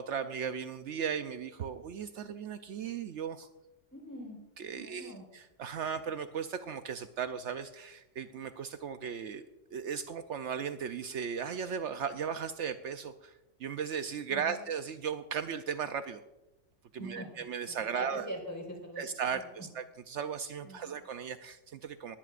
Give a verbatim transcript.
otra amiga vino un día y me dijo, oye, está re bien aquí. Y yo, ¿qué? Ajá, pero me cuesta como que aceptarlo, ¿sabes? Eh, me cuesta como que, e- es como cuando alguien te dice, ah, ya, de baja- ya bajaste de peso. Yo en vez de decir gracias, así, yo cambio el tema rápido, porque me, me me Sí, es desagrada. cierto, dices algo así. Exacto, exacto. Entonces algo así me pasa con ella. Siento que como